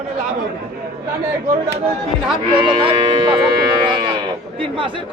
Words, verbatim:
লাভ হবে। কারণ এই গরুটা তিন হাত তিন মাসের